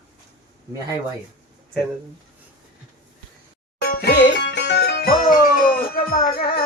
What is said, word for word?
मी आहे बाहेर. Three four